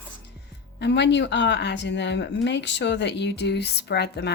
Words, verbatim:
And when you are adding them, make sure that you do spread them out.